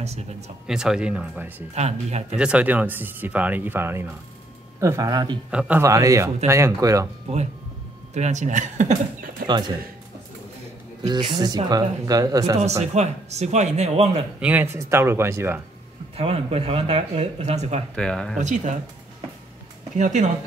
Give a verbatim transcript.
十分钟。因为超级电脑的关系。它很厉害。你这超级电脑是几法拉利？一法拉利吗？二法拉利。二二法拉利啊，那也很贵咯。不会，对岸进来。多少钱？就是十几块，应该二三十块。不到十块，十块以内，我忘了。因为是大陆的关系吧。台湾很贵，台湾大概二二三十块。对啊。我记得，平常电脑。